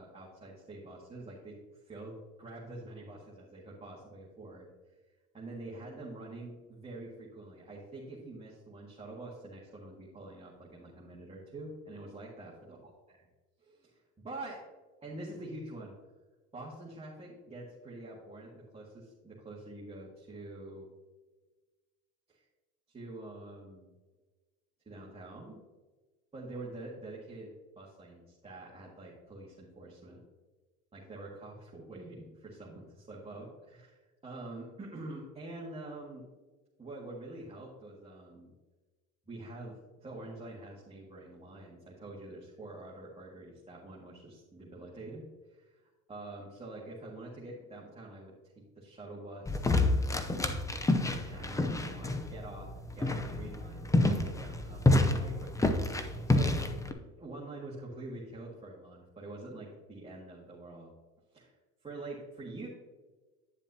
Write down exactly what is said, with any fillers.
outside state buses. Like they filled, grabbed as many buses as they could possibly afford. And then they had them running very frequently. I think if you missed one shuttle bus, the next one would be pulling up like in like a minute or two. And it was like that for the whole day. But, and this is the huge one, Boston traffic gets pretty abhorrent the closest, the closer you go to, to, um, to downtown. But there were de dedicated bus lanes that had like police enforcement. Like there were cops waiting for someone to slip up. Um, and um, what, what really helped was um, we have, the Orange Line has neighboring lines. I told you there's four other arteries. That one was just debilitated. Um, so like if I wanted to get downtown, I would take the shuttle bus, get off, get on the green line. One line was completely killed for a month, but it wasn't like the end of the world. For like, for you,